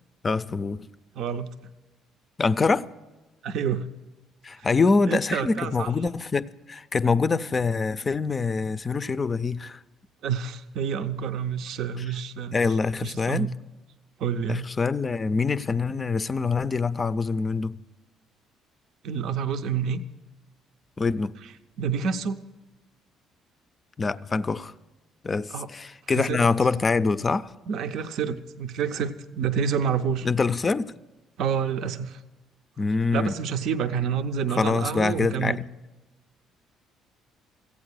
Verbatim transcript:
لا، اسطنبول. غلط. أنقرة. ايوه. أيوه، ده انت صحيح، ده قلتها كانت موجودة صح. في كانت موجودة في فيلم سمير وشهير وبهير. هي أنقرة، مش مش يلا آخر مش سؤال. اسطنبول. قول لي. آخر سؤال، مين الفنان الرسام الهولندي اللي قطع جزء من ونده؟ اللي قطع جزء من ايه؟ ودنه. ده بيكاسو. لا، فان كوخ. بس اه كده احنا خسرت. نعتبر تعادل، صح؟ لا أنا كده خسرت، انت كده خسرت، ده تاني سؤال معرفوش. انت اللي خسرت. اه للأسف. لا بس امم. مش هسيبك، احنا نقعد ننزل النهارده على خلاص القهوة بقى كده ونكمل. تعادل.